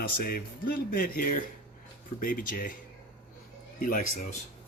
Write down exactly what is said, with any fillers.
I'll save a little bit here for baby Jay. He likes those.